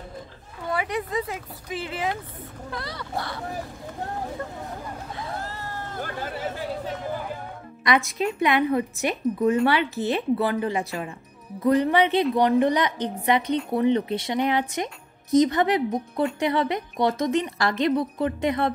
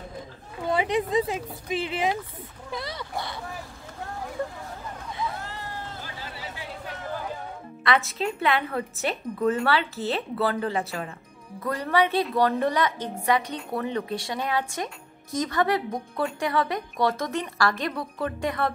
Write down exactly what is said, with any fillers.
What is this experience? আজকের plan হচ্ছে গুলমার্গ গিয়ে গন্ডোলা চড়া। গুলমার্গে গন্ডোলা এক্স্যাক্টলি কোন লোকেশনে আছে, কিভাবে বুক করতে হবে, কতদিন আগে বুক করতে হবে